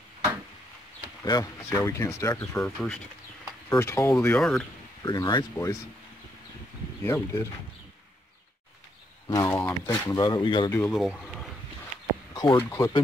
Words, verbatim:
Yeah, see how we can't stack her for our first first haul to the yard. Friggin' rights, boys. Yeah, we did. Now I'm thinking about it, we got to do a little cord clipping.